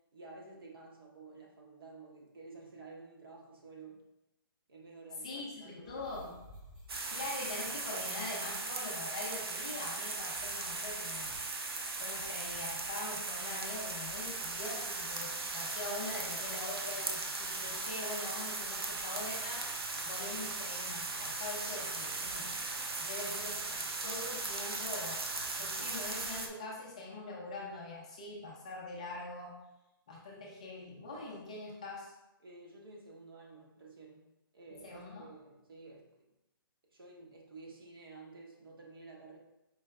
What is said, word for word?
y a veces te cansa un poco en la facultad como que querés hacer algo de trabajo solo en vez de organizar. Sí, sobre todo. Claro, y tenés que coordinar además todos los horarios de vida. A mí me pasó un montón que no sé, estábamos con un amigo como muy estudioso y que hacía una de tener la otra y que decía, bueno, vamos a hacer esta hora, volvemos a pasar eso de que todo el tiempo, pues sí, me voy a estar en tu casa y seguimos laburando y así, pasar de largo, bastante heavy. ¿Vos en qué año estás? Eh, yo estoy en segundo año, recién. Eh, ¿Segundo? Sí, yo estudié cine antes, no terminé la carrera.